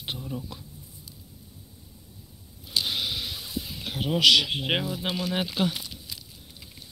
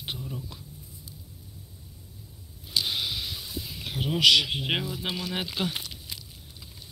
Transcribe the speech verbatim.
сорок. Хорош. Ще одна монетка.